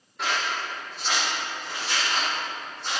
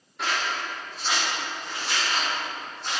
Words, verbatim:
(no speech)